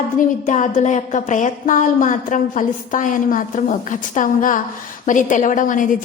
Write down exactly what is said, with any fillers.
విద్యార్థిని విద్యార్థుల యొక్క ప్రయత్నాలు మాత్రం ఫలిస్తాయని మాత్రం ఖచ్చితంగా మరి తెలవడం అనేది